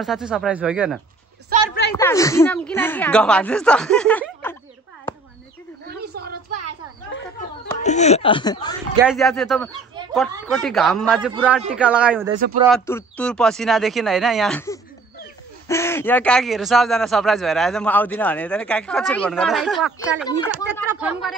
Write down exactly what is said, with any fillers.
साथै सरप्राइज भयो के हैन सरप्राइज त हामी दिनम किनकि हामी गफ हान्छस् त गाइस यहाँ चाहिँ त कटकटी घाममा चाहिँ पुरा टिका लगाइ हुँदैछ पुरा तुर तुर पसिना देखिन हैन यहाँ यहाँ काकीहरु सबजना सरप्राइज भएर आएछ म आउँदिन भने त काकी कसरी भन्नु गर्नु